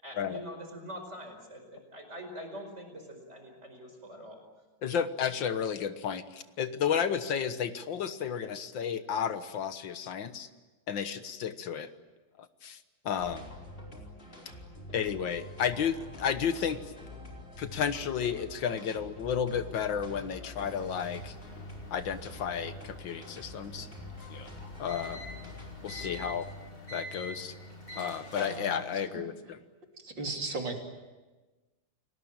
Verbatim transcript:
And, you Right. know, this is not science. It, it, I, I, I don't think this is any any useful at all. It's a, actually a really good point. It, the, what I would say is they told us they were going to stay out of philosophy of science, and they should stick to it. Um, anyway, I do I do think potentially it's going to get a little bit better when they try to like identify computing systems. Yeah. Uh, we'll see how that goes. Uh, but I, yeah, I agree with you. So my